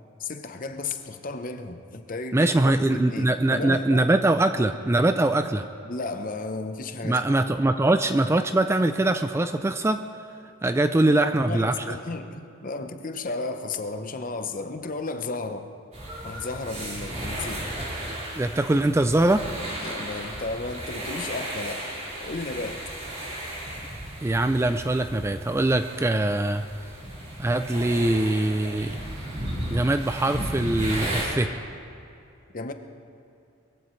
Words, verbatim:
ست حاجات بس بتختار منهم، انت ايه ماشي، ما هو بتختار ن- اتنين ن- قدامك ن- نبات ثلاثة. او اكله، نبات او اكله. لا، ما مفيش حاجة ما اسمها ما ت- كده. ما تقعدش ما تقعدش بقى تعمل كده عشان خلاص هتخسر. جاي تقول لي لا احنا ما لا بنلعبش. بس لا، ما تكتبش عليها خسارة، مش هنهزر. ممكن اقول لك زهرة. اه، زهرة بال... بالموسيقى. ده بتاكل انت الزهره؟ ما انت ما انت ما تقوليش اكله بقى، قول لي نبات. يا عم لا مش هقول لك نبات، هقول لك آه، هات لي جماد بحرف ال- الث. جماد.